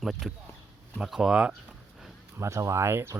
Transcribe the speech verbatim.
มาจุดมาขอมาถวายผ